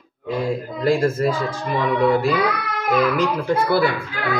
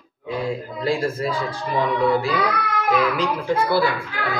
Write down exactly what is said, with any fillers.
בלייד הזה שאת שמו אנו לא יודעים. מי יתנפץ קודם?